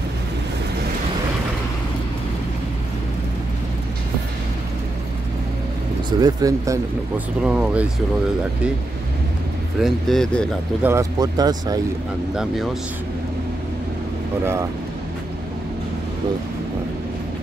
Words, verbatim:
Se ve frente, vosotros no lo veis, yo lo veo de aquí, frente de la, todas las puertas hay andamios para